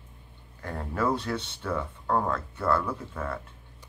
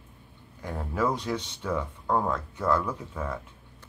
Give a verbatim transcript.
and knows his stuff. Oh my God, look at that.